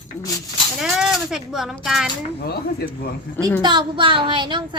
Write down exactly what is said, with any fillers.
เด้อมาเสร็จบ่วงน้ำกันโอ้เสร็จบ่วงรีบต่อผู้บ่าวให้น้อง